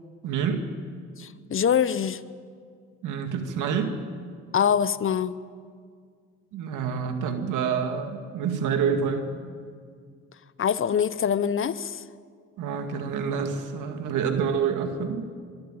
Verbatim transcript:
مين؟ جورج. مم، انت بتسمعيه؟ اه بسمعه. آه طب آه بتسمعي له ايه طيب؟ عارف اغنية كلام الناس؟ آه كلام الناس، آه لا بيقدم ولا بيأخر.